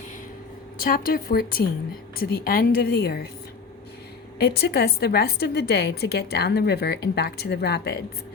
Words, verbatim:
Chapter fourteen. To the End of the Earth. It took us the rest of the day to get down the river and back to the rapids.